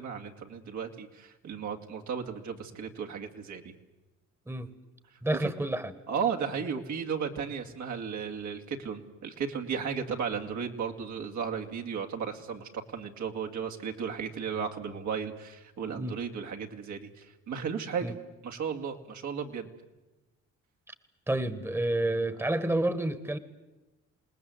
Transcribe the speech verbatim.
على الانترنت دلوقتي المعت- مرتبطه بالجافا سكريبت والحاجات اللي زي دي. امم داخله وفي في كل حاجه. اه ده حقيقي، وفي لغه تانية اسمها ال- ال- الكيتلون. الكيتلون دي حاجه تبع الاندرويد برضو ظاهره جديد، يعتبر اساسا مشتقه من الجافا والجافا سكريبت والحاجات اللي لها علاقه بالموبايل امم والاندرويد والحاجات اللي زي دي. ما خلوش حاجه، أمم. ما شاء الله ما شاء الله بجد. طيب، آه تعالى كده برضو نتكلم